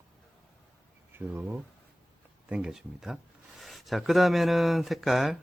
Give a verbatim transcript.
쭉 당겨줍니다. 자, 그 다음에는 색깔